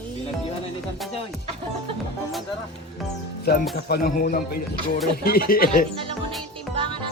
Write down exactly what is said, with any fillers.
Pinag-iwan na ni Santi Joy. Saan ka panahon ng pinag-score? Tinala mo na yung timbangan.